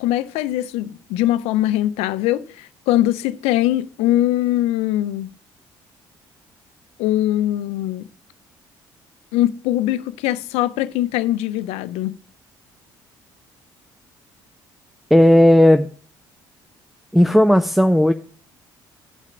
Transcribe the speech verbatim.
como é que faz isso de uma forma rentável quando se tem um, um, um público que é só para quem está endividado? É, informação hoje